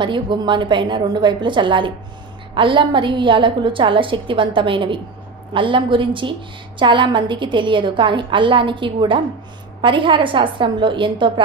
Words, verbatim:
మరియు గుమ్మాని పైన రెండు వైపులా చల్లాలి. అల్లం మరియు యాలకులు చాలా శక్తివంతమైనవి. అల్లం గురించి చాలామందికి తెలియదు, కానీ అల్లానికి కూడా పరిహార శాస్త్రంలో ఎంతో